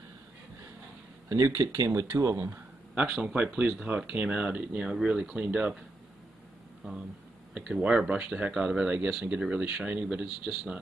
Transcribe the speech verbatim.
The new kit came with two of them. Actually, I'm quite pleased with how it came out. It, you know, really cleaned up. Um, I could wire brush the heck out of it, I guess, and get it really shiny, but it's just not